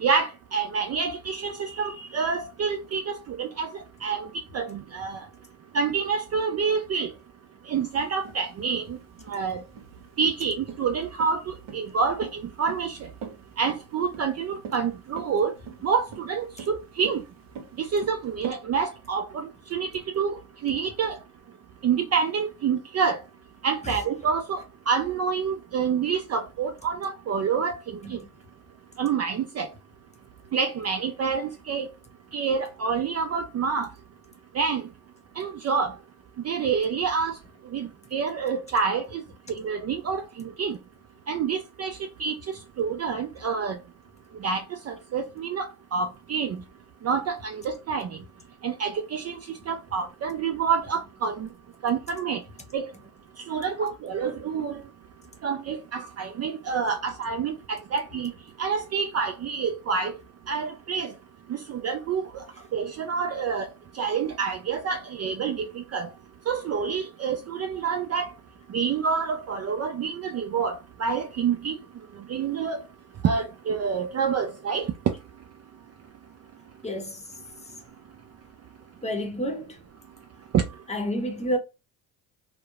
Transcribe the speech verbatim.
Yet, and many education systems uh, still treat a student as an empty con- uh, containers to be filled. Instead of technique, uh, teaching students how to evolve information, and school continue to control what students should think. This is a mi- missed opportunity to create a independent thinker, and parents also unknowingly support on a follower thinking and mindset. Like many parents ca- care only about marks, rank, and job. They rarely ask with their uh, child is learning or thinking. And this pressure teaches students uh, that the success means obtained, not a understanding. And education system often reward a con- conformate, like student who follows rule, complete assignment uh, assignment exactly, and stay quietly quiet are praised. The student who question or uh, challenge ideas are labeled difficult. So slowly, uh, students learn that being or a follower being a reward, while thinking mm, bring uh, uh, uh, troubles, right? Yes, very good. I agree with you.